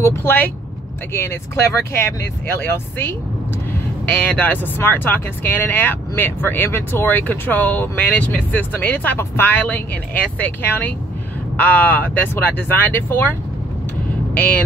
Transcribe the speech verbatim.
Google Play. Again, it's Clever Cabinets L L C. And uh, it's a smart talking scanning app meant for inventory control, management system, any type of filing and asset counting. Uh, that's what I designed it for. And